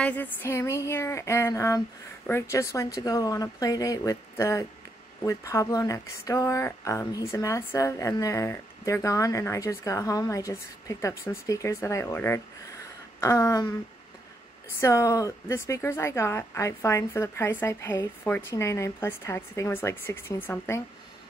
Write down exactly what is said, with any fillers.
Guys, it's Tammy here, and um, Rick just went to go on a play date with the with Pablo next door. Um, he's a massive, and they're they're gone. And I just got home. I just picked up some speakers that I ordered. Um, so the speakers I got, I find for the price I paid, fourteen ninety-nine plus tax. I think it was like sixteen something.